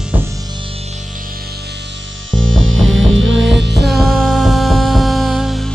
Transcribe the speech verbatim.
And with the